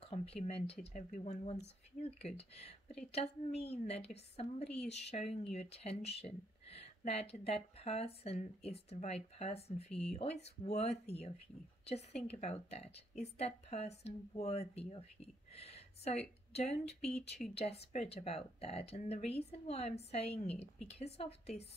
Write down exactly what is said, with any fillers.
complimented. Everyone wants to feel good, but it doesn't mean that if somebody is showing you attention, that that person is the right person for you or is worthy of you. Just think about that. Is that person worthy of you? So don't be too desperate about that. And the reason why I'm saying it, because of this